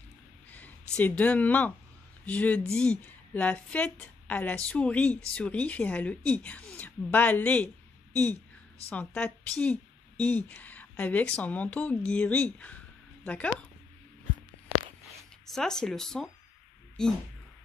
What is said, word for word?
C'est demain. Je dis la fête à la souris. Souris fait le i. Balai, i. Son tapis, i. Avec son manteau gris. D'accord? Ça, c'est le son i.